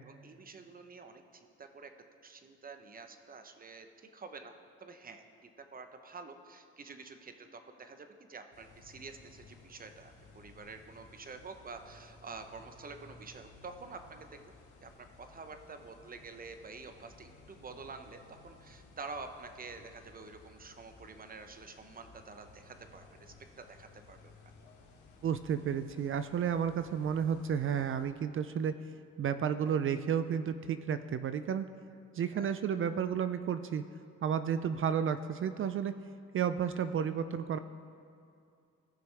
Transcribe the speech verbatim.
এবং এই বিষয়গুলো নিয়ে অনেক চিন্তা করে একটা দুশ্চিন্তা নিয়ে আসাটা আসলে ঠিক হবে না। তবে হ্যাঁ, চিন্তা করাটা ভালো। কিছু, কিছু ক্ষেত্রে তখন দেখা যাবে কি যে আপনার যে সিরিয়াসনেস এর যে বিষয়টা, পরিবারের কোনো বিষয় হোক বা আ কর্মস্থলের কোনো বিষয় হোক, তখন আপনাকে দেখবেন যে আপনার কথাবার্তা বদলে গেলে বা এই অভ্যাসটা একটু বদল আনলে তখন তারাও আপনাকে দেখা যাবে ঐরকম সমপরিমাণের আসলে সম্মানটা তারা দেখাতে পারবে, রেসপেক্টটা দেখাতে পারবে ওখানে। বুঝতে পেরেছি। আসলে আমার কাছে মনে হচ্ছে হ্যাঁ, আমি কিন্তু আসলে ব্যাপারগুলো রেখেও কিন্তু ঠিক রাখতে পারি। কারণ যেখানে আসলে ব্যাপারগুলো আমি করছি, আমার যেহেতু ভালো লাগছে সেহেতু আসলে এই অভ্যাসটা পরিবর্তন করা